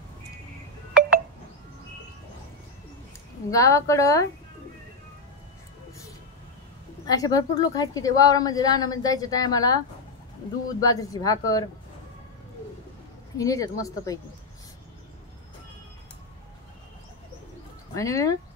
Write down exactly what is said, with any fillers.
गावाकडं असे भरपूर लोक आहेत की ते वावरामध्ये रानामध्ये जायच्या टायमाला दूध बाजरीची भाकर हे नेतात मस्त पैकी. आणि